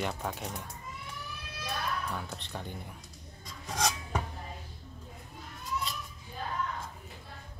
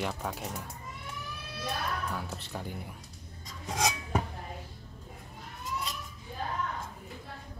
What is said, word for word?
saya pakai nih, mantap sekali nih.